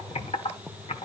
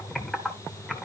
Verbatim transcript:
(no speech)